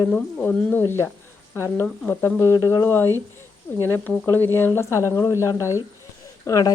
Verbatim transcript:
ഒന്നും ഒന്നുമില്ല. കാരണം മൊത്തം വീടുകളുമായി ഇങ്ങനെ പൂക്കൾ വിരിയാനുള്ള സ്ഥലങ്ങളും ഇല്ലാണ്ടായി.